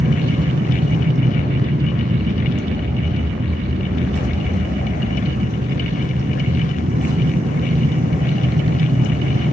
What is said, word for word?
(no speech)